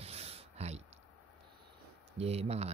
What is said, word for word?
はい。で、まあ、